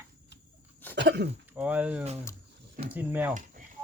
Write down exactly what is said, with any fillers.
Ôi, xin mèo.